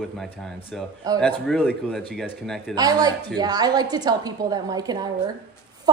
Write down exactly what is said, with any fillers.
with my time. So oh, that's yeah. really cool that you guys connected on I like, that too. Yeah, I like to tell people that Mike and I were